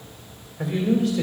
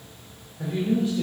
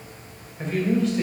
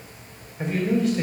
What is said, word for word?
Have you noticed